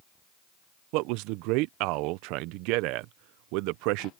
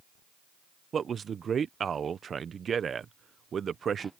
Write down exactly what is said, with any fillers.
What was the great owl trying to get at when the precious